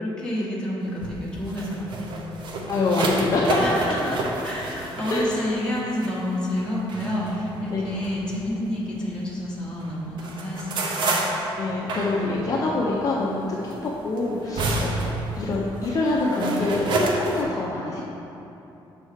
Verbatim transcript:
이렇게 얘기 들어보니까 되게 좋은 회사 같아요. 아유, 오늘 진짜 얘기하면서 너무 즐겁고요. 이렇게 재밌는 얘기 들려주셔서 너무 감사했습니다. 네, 저도 얘기하다 보니까 너무 뜻깊었고 이런 일을 하는 그런 일에